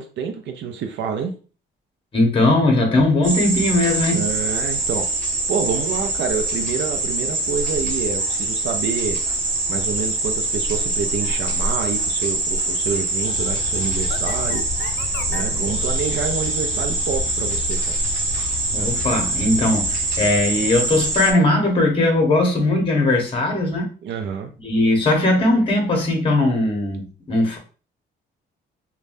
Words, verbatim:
Tempo que a gente não se fala, hein? Então, já tem um bom tempinho mesmo, hein? É, então. Pô, vamos lá, cara. A primeira, a primeira coisa aí é, eu preciso saber mais ou menos quantas pessoas você pretende chamar aí pro seu, pro, pro seu evento, né? Pro seu aniversário, né? Vamos planejar um aniversário top pra você, cara. Opa, então, é, e eu tô super animado porque eu gosto muito de aniversários, né? Aham. E só que já tem um tempo assim que eu não, não